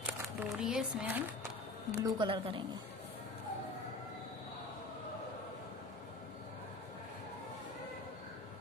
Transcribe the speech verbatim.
डोरी है, इसमें हम ब्लू कलर करेंगे।